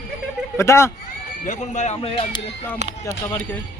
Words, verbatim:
बता देखो भाई আমরা এই আজকে দেখলাম চাষা বাড়িতে